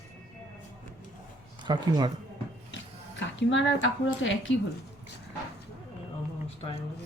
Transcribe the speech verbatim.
কাকিমার কাকিমার আর কাকুরা তো একই হলো।